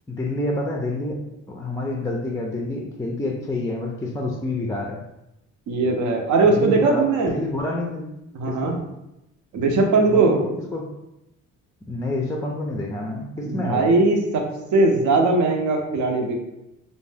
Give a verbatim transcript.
दिल्ली है, पता है दिल्ली, हमारी गलती क्या है, दिल्ली खेलती अच्छा ही है बट किस्मत उसकी भी बेकार है। ये तो है, अरे उसको दिल्ली देखा तुमने? दिल्ली बुरा नहीं खेल- हाँ हाँ, किसको? ऋषभ पंत को। किसको किसको? नहीं, ऋषभ पंत को नहीं देखा मैंने, किसमें है वो? भाई सबसे ज्यादा महंगा खिलाड़ी बिक